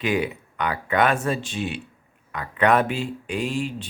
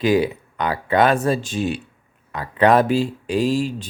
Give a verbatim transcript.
que a casa de Acabe hei de